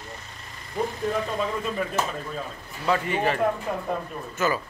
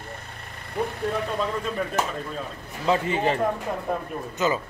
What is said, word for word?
ਉਹ ਤੇਰਾ ਤਾਂ ਮਗਰੋਂ ਜੇ ਮਿਲ ਕੇ ਖੜੇ ਕੋਈ ਆਣ ਕੇ ਬਸ ਠੀਕ ਹੈ ਜੀ ਟਾਈਮ ਟਾਈਮ ਚੋਲੇ ਚਲੋ